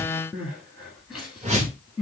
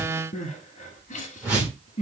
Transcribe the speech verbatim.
(no speech)